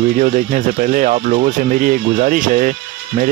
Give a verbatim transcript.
video देखने से पहले आप लोगों से मेरी एक गुजारिश है, मेरे